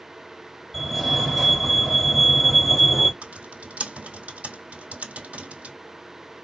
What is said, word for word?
(no speech)